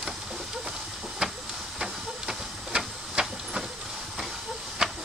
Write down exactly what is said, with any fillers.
(no speech)